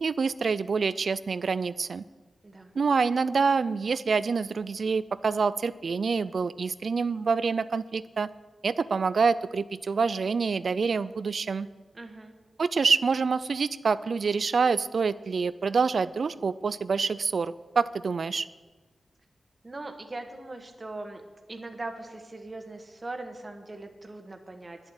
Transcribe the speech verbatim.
и выстроить более честные границы. Да. Ну а иногда, если один из друзей показал терпение и был искренним во время конфликта, это помогает укрепить уважение и доверие в будущем. Мгм. Хочешь, можем обсудить, как люди решают, стоит ли продолжать дружбу после больших ссор. Как ты думаешь? Ну, я думаю, что иногда после серьезной ссоры на самом деле трудно понять,